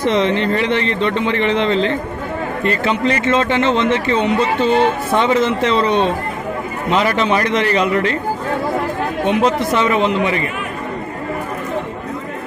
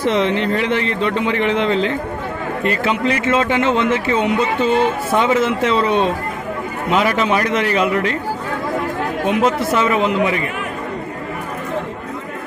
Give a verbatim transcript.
ನೀವು ಹೇಳಿದಾಗ ಈ ದೊಡ್ಡ ಮರಿಗಳಿದಾವೆ ಇಲ್ಲಿ. ಈ ಕಂಪ್ಲೀಟ್ ಲಾಟನ್ನು ಒಂದಕ್ಕೆ ಒಂಬತ್ತು ಸಾವಿರದಂತೆ ಅವರು ಮಾರಾಟ ಮಾಡಿದ್ದಾರೆ ಈಗ ಆಲ್ರೆಡಿ. ಒಂಬತ್ತು ಸಾವಿರ ಒಂದು ಮರಿಗೆ.